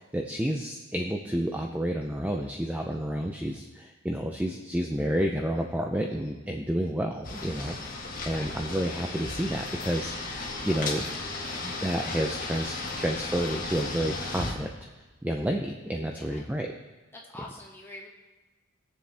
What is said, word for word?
that she's able to operate on her own. She's out on her own. She's, you know, she's she's married, got her own apartment, and, and doing well, you know. And I'm really happy to see that because, you know, that has trans- transferred into a very confident young lady, and that's really great. That's awesome.